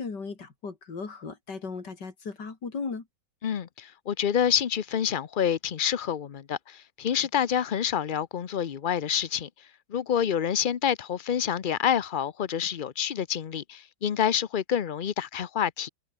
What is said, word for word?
更容易打破隔阂，带动大家自发互动呢？嗯，我觉得兴趣分享会挺适合我们的。平时大家很少聊工作以外的事情，如果有人先带头分享点爱好或者是有趣的经历，应该是会更容易打开话题。